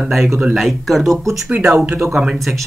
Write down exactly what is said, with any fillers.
आई को तो लाइक कर दो, कुछ भी डाउट है तो कमेंट सेक्शन